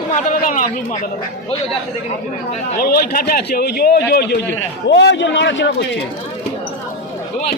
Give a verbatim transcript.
মাথাটা দাও না, মাথাটা দাও। ওই ওই যাচ্ছে দেখে নিচ্ছি, ওই ওই খাতে আছে, ওই যে ওই যে ওই যে ওই যে নড়াচড়া করছে।